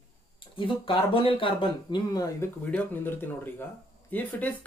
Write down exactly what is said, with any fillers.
ಇದು ಕಾರ್ಬನಿಲ್ ಕಾರ್ಬನ್ ನಿಮ್ಮ ಇದಕ್ಕೆ ವಿಡಿಯೋಕ್ಕೆ ನಿಂದಿರ್ತೀನಿ ನೋಡ್ರಿ. ಈಗ ಇಫ್ ಇಟ್ ಈಸ್